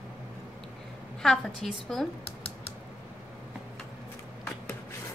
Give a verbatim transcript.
half a teaspoon,